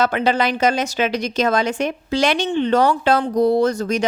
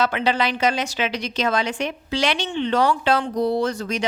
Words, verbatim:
आप अंडरलाइन कर लें स्ट्रेटेजिक के हवाले से। Planning long term goals with